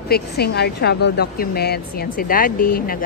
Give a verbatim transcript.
fixing our travel documents. Yan si Daddy. Nag